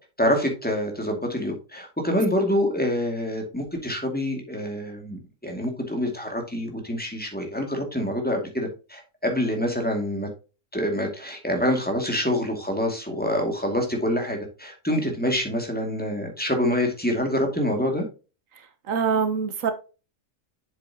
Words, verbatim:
تعرفي ت تضبّطي اليوم. وكمان برضه آآ ممكن تشربي آمم يعني ممكن تقومي تتحرّكي وتمشي شوية. هل جرّبتِ الموضوع ده قبل كده؟ قبل مثلًا ما ت ما ت يعني بعد ما تخلّصي الشغل وخلاص و وخلّصتِ كل حاجة، تقومي تتمشّي مثلًا، تشربي مَيّة كتير، هل جرّبتِ الموضوع ده؟ آمم بص